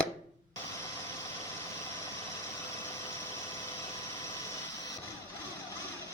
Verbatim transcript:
(no speech)